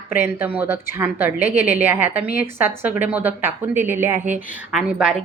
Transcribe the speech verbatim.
पर्यंत मोदक छान तळले गेलेले आहे. आता मी एक साथ सगळे मोदक टाकून दिलेले आहे आणि बारीक